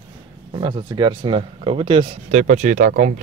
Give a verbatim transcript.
Mes atsigersime kavutės, taip pačiai tą komplį.